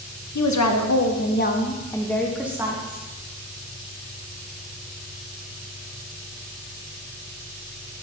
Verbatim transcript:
He was rather old and young, and very precise.